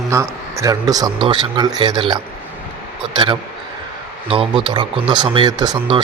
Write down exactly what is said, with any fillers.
രണ്ട് സന്തോഷങ്ങൾ ഏതെല്ലാം? ഉത്തരം: നോമ്പ് തുറക്കുന്ന സമയത്തെ സന്തോഷം,